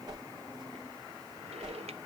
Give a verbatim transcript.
(no speech)